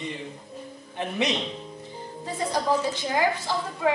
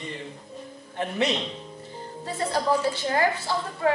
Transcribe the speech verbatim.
You and me. This is about the chirps of the birds.